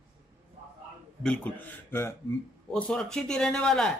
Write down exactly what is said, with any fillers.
बिल्कुल, वो सुरक्षित ही रहने वाला है।